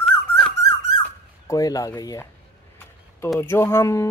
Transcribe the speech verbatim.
कोयल आ गई है। तो जो हम